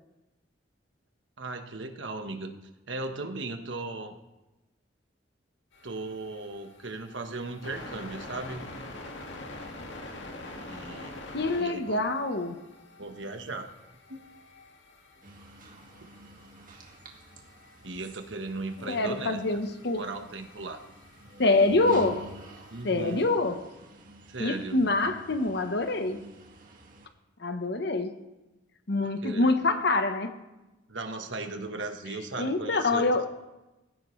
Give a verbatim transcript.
Ai, que legal, amiga. É, eu também, eu tô, tô querendo fazer um intercâmbio, sabe? Que E legal! vou viajar. E eu tô querendo ir pra Quero fazer Indonésia um e curso. morar um tempo lá. Sério? Uhum. Sério? Que Sério. máximo! Adorei. Adorei. Muito, Querer muito sua cara, né? dar uma saída do Brasil, sabe? Conhecer Então, outros. eu,